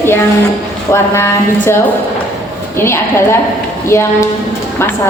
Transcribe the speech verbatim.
Yang warna hijau ini adalah yang masalah.